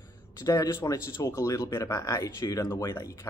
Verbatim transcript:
Today I just wanted to talk a little bit about attitude and the way that you can